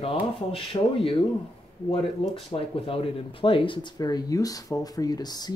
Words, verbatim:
off, I'll show you what it looks like without it in place. It's very useful for you to see